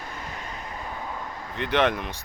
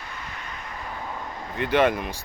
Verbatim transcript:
в ідеальному стані.